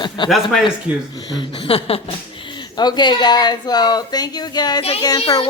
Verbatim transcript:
That's my excuse. Okay, guys. Well, thank you guys thank again you. for watching.